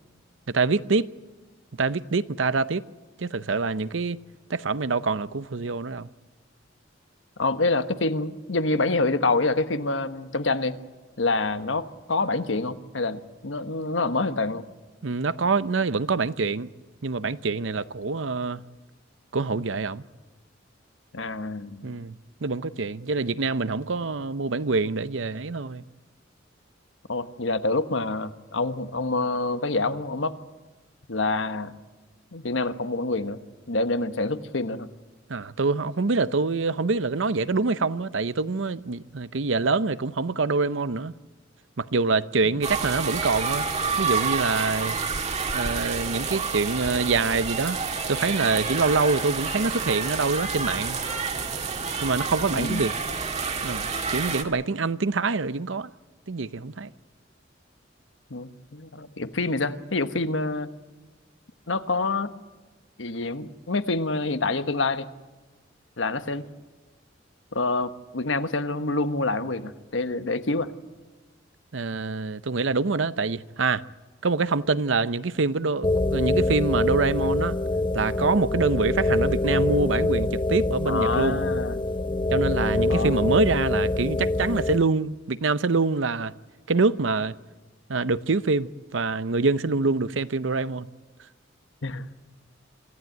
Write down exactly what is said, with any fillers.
người ta viết tiếp, người ta viết tiếp, người ta ra tiếp, chứ thực sự là những cái tác phẩm này đâu còn là của Fujio nữa đâu. Ờ, đây là cái phim giống như Bảy Nhị Hiệu Địa Cầu, là cái phim uh, trong tranh này là nó có bản truyện không, hay là nó nó là mới hoàn toàn luôn? Ừ, nó có, nó vẫn có bản truyện, nhưng mà bản truyện này là của uh, của hậu vệ ổng. À, ừ, nó vẫn có chuyện, chứ là Việt Nam mình không có mua bản quyền để về ấy thôi. Ồ, vậy là từ lúc mà ông ông tác giả ông, ông mất là Việt Nam mình không mua bản quyền nữa để để mình sản xuất phim nữa. À, tôi không, không biết là tôi không biết là cái nói vậy có đúng hay không á, tại vì tôi cũng cái giờ lớn rồi cũng không có coi Doraemon nữa. Mặc dù là chuyện thì chắc là nó vẫn còn thôi. Ví dụ như là uh, những cái chuyện uh, dài gì đó, tôi thấy là chỉ lâu lâu rồi tôi cũng thấy nó xuất hiện ở đâu đó trên mạng, nhưng mà nó không có bản tiếng Việt. À, chỉ nó vẫn có bản tiếng Anh, tiếng Thái rồi vẫn có, tiếng gì thì không thấy. Phim thì sao? Ví dụ phim uh, nó có gì gì mấy phim uh, hiện tại cho tương lai đi là nó sẽ uh, Việt Nam nó sẽ luôn, luôn mua lại bản quyền để, để để chiếu à? À, tôi nghĩ là đúng rồi đó, tại vì à có một cái thông tin là những cái phim của Do, những cái phim mà Doraemon đó là có một cái đơn vị phát hành ở Việt Nam mua bản quyền trực tiếp ở bên à. Nhật luôn, cho nên là những cái phim mà mới ra là kiểu chắc chắn là sẽ luôn Việt Nam sẽ luôn là cái nước mà à, được chiếu phim và người dân sẽ luôn luôn được xem phim Doraemon.